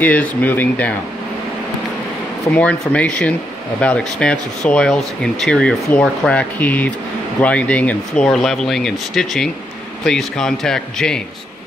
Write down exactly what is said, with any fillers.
is moving down. For more information about expansive soils, interior floor crack heave, grinding and floor leveling and stitching, please contact James